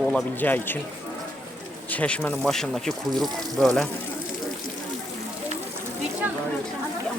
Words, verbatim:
olabileceği için çeşmenin başındaki kuyruk böyle.